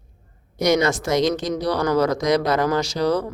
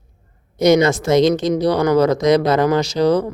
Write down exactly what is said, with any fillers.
এই নাস্তায় কিন্তু অনবরত বারো মাসেও